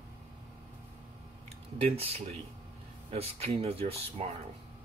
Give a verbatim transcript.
densely as clean as your smile.